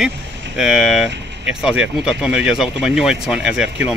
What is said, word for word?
Ezt azért mutatom, mert ugye az autóban nyolcvanezer kilométer